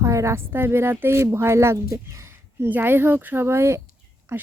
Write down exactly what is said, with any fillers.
ভয়, রাস্তায় বেরাতেই ভয় লাগবে। যাই হোক, সবাই